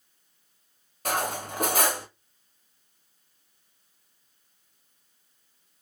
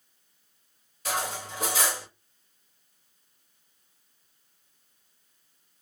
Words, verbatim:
(no speech)